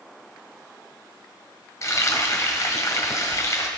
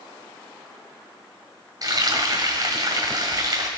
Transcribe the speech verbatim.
(no speech)